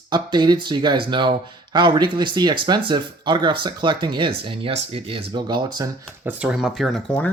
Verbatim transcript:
updated so you guys know how ridiculously expensive autograph set collecting is. And yes, it is. Bill Gullickson. Let's throw him up here in the corner.